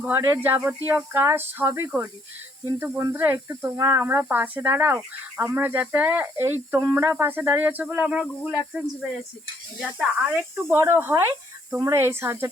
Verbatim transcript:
ঘরের যাবতীয় কাজ সবই করি, কিন্তু বন্ধুরা একটু তোমরা আমরা পাশে দাঁড়াও। আমরা যাতে এই তোমরা পাশে দাঁড়িয়েছো বলে আমরা গুগল অ্যাডসেন্স পেয়েছি, যাতে আর একটু বড় হয় তোমরা এই সাহায্য